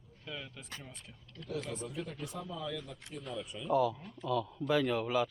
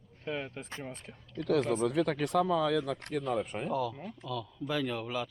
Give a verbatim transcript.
Te, te skrymaskie. I to jest dobre. Dwie takie same, a jedna, jedna lepsza, nie? O, o, Benio w lat